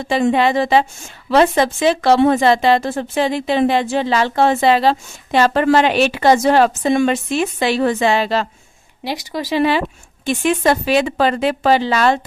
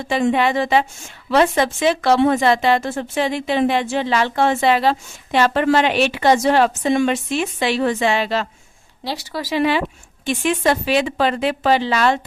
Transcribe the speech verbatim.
तरंगदैर्घ्य होता है वह सबसे कम हो जाता है। तो सबसे अधिक तरंगदैर्घ्य जो है लाल का हो जाएगा। तो यहाँ पर हमारा एट का जो है ऑप्शन नंबर सी सही हो जाएगा। नेक्स्ट क्वेश्चन है, किसी सफेद पर्दे पर लाल